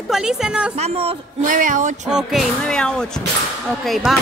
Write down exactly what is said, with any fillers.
Actualícenos. Vamos nueve a ocho. Ok, nueve a ocho. Ok, vamos.